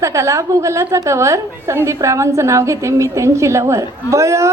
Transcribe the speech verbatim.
सकाळला भूगोलाचा कवर संदीप रावांचं नाव घेते मी त्यांची लवर.